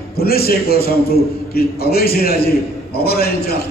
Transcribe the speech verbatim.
पुनश्च एक सांगतो की अभयसिंहराजे बाबारायांच्या